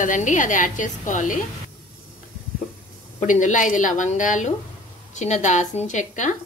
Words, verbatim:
కదండి, అది యాడ్ చేసుకోవాలి. ఇప్పుడు ఇందులో ఐదు లవంగాలు, చిన్న దాల్చిన చెక్క,